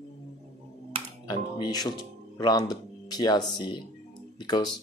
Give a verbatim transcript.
and we should run the P L C because